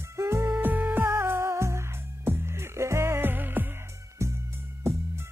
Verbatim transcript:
(no speech)